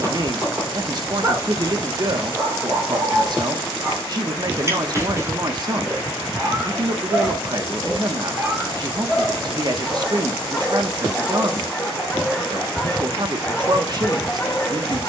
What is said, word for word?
Me, that is quite a pretty little girl, thought Bob to herself. She would make a nice wife for my son. Picking up the walnut cradle in her mouth, she hopped with it to the edge of the stream, which ran through the garden. There, I could have it for twelve shillings, and if you